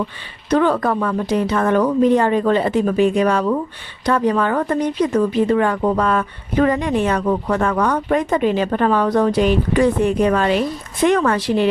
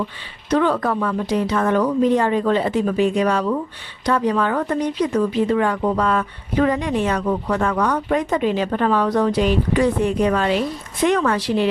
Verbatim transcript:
သူတို့အကောင့်မှာမတင်ထားသလိုမီဒီယာတွေကိုလည်းအသိမပေးခဲ့ပါဘူး။ဒါပြင်မှာတော့သမီးဖြစ်သူပြည်သူရာကိုပါလူရတဲ့နေရာကိုခေါ်တာကပြည်သက်တွေနဲ့ပထမဆုံးချိန်တွေ့စေခဲ့ပါတယ်။ဆေးရုံမှာရှိနေတဲ့